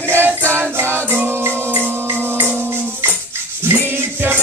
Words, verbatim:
(no speech)